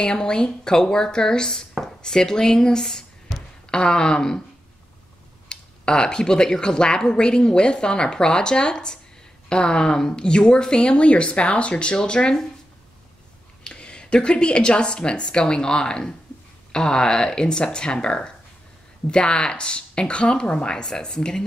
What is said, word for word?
family, co-workers, siblings, um, uh, people that you're collaborating with on a project, um, your family, your spouse, your children. There could be adjustments going on uh, in September that, and compromises. I'm getting